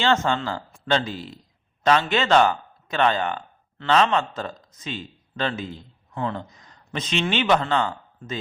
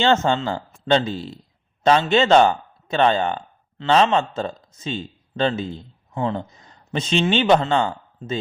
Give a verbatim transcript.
ਸਨ। ਡੰਡੀ ਟਾਂਗੇ ਦਾ ਕਿਰਾਇਆ ਨਾ ਮਾਤਰ ਸੀ। ਡੰਡੀ ਹੁਣ ਮਸ਼ੀਨੀ ਵਾਹਨਾਂ